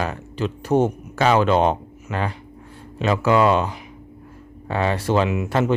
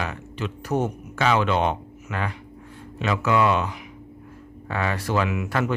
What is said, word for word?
จุดธูปเก้าดอกนะแล้วก็ส่วนท่านผู้